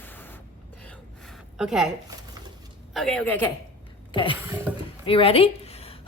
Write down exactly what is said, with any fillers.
Okay. Okay, okay, okay. Okay. Are you ready?